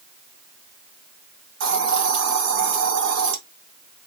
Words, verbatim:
(no speech)